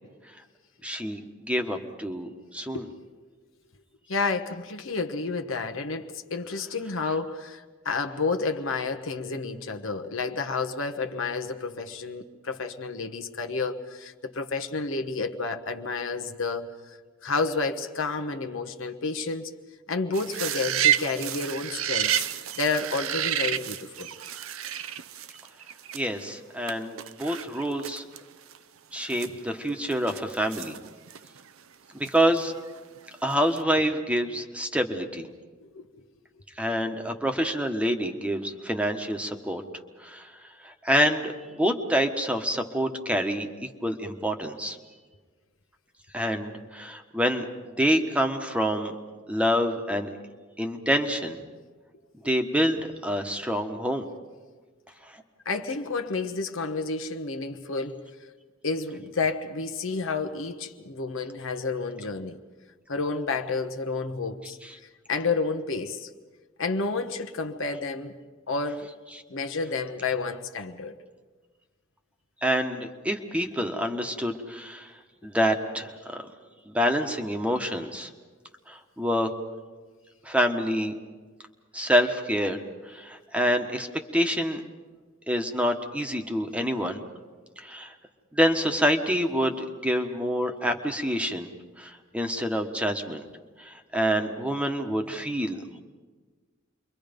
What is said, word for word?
She gave up too soon. Yeah, I completely agree with that. And it's interesting how uh, both admire things in each other. Like the housewife admires the profession, professional lady's career, the professional lady admi- admires the housewife's calm and emotional patience, and both forget they carry their own strengths that are already very beautiful. Yes, and both roles shape the future of a family because a housewife gives stability and a professional lady gives financial support. And both types of support carry equal importance. And when they come from love and intention, they build a strong home. I think what makes this conversation meaningful is that we see how each woman has her own journey, her own battles, her own hopes, and her own pace. And no one should compare them or measure them by one standard. And if people understood that um, balancing emotions, work, family, self care, and expectation is not easy to anyone, then society would give more appreciation instead of judgment, and women would feel